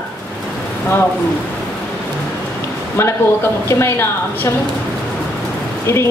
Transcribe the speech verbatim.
మనకు ఒక ముఖ్యమైన అంశము ఇది